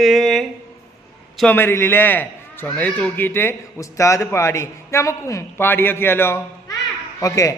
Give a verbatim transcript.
ചുമരിലേ ചുമരിൽ തൂക്കിയിട്ട് ഉസ്താദ് പാടി. നമുക്കും പാടിയൊക്കെയാലോ? ഓക്കെ.